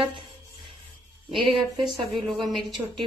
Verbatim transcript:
मेरे घर पे सभी लोग, मेरी छोटी